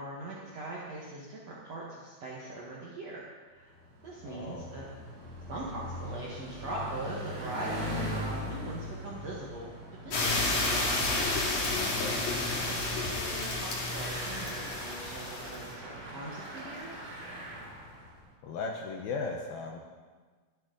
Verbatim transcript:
Our night sky faces different parts of space over the year. This means Oh, that some constellations drop below the horizon while new ones become visible, depending on the stars and their position. Constellations ever change during certain times of the year? well, actually, yes. Um,